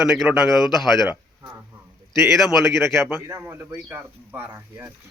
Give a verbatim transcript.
ਤਿੰਨ ਕਿਲੋ ਡੰਗ ਦਾ ਦੁੱਧ ਹਾਜ਼ਰ ਆ। ਹਾਂ ਹਾਂ ਤੇ ਇਹਦਾ ਮੁੱਲ ਕੀ ਰੱਖਿਆ ਆਪਾਂ? ਇਹਦਾ ਮੁੱਲ ਬਈ ਕਰ ਬਾਰਾਂ ਹਜ਼ਾਰ।